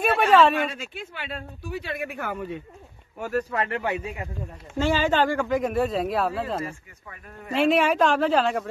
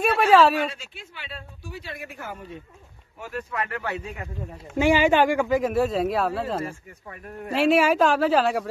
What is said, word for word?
क्यों बजा रहे हो? देखिए स्पाइडर, तू भी चढ़ के दिखा मुझे। और तो स्पाइडर बाइट दे कैसे चला जाए। नहीं आए तो आपके कपड़े गंदे हो जाएंगे, आप ना जाना। नहीं नहीं आए तो आप ना जाना कपड़े।